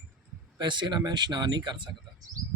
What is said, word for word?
ਪੈਸੇ ਨਾਲ ਮੈਂ ਇਸ਼ਨਾਨ ਨਹੀਂ ਕਰ ਸਕਦਾ।